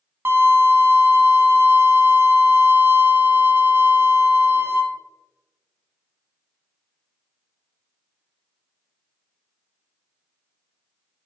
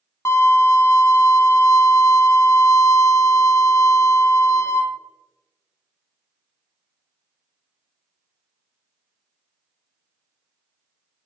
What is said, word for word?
(no speech)